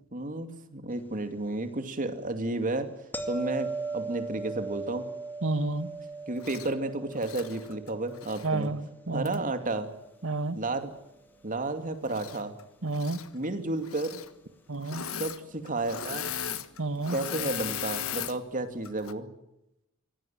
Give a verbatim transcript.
हम्म, एक मिनट में ये कुछ अजीब है, तो मैं अपने तरीके से बोलता हूँ। हम्म। क्योंकि पेपर में तो कुछ ऐसा अजीब लिखा हुआ है, आप हाँ सुनो। हरा हाँ आटा, हाँ लाल लाल है पराठा, हाँ मिलजुल कर हाँ सब सिखाया, हाँ। कैसे है बनता, बताओ क्या चीज़ है वो।